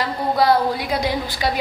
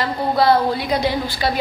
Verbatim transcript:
हमको होगा होली का दिन, उसका भी